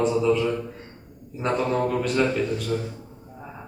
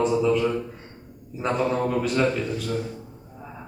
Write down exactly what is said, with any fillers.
za dobrze i na pewno mogło być lepiej, także